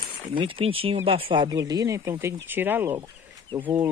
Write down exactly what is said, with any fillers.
Tem muito pintinho abafado ali, né? Então tem que tirar logo. Eu vou